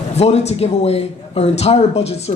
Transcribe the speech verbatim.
voted to give away our entire budget surplus